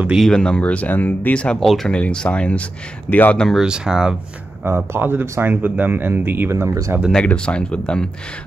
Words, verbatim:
of the even numbers, and these have alternating signs. The odd numbers have uh, positive signs with them, and the even numbers have the negative signs with them.